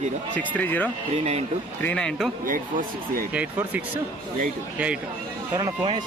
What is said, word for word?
six three zero three nine two three nine two eight four six eight eight four six eight eight సరే phone